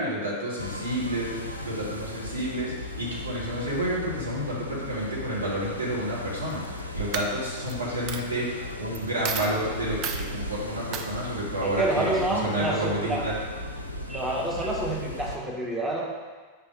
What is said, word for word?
los datos sensibles, los datos no sensibles, y que con eso no se juega porque estamos jugando prácticamente con el valor entero de una persona. Los datos son parcialmente un gran valor de lo que conforma una persona, sobre todo ahora que es una persona. Los datos son la subjetividad